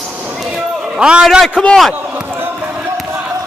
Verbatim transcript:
All right, all right, come on.